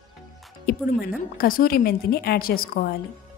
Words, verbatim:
ఇప్పుడు మనం కసూరి మెంతిని యాడ్ చేసుకోవాలి.